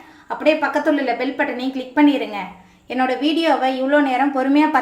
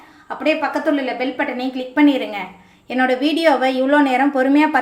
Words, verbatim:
அப்படியே பக்கத்துல உள்ள பெல் பட்டனையும் கிளிக் பண்ணிடுங்க. என்னோட வீடியோவை இவ்வளோ நேரம் பொறுமையாக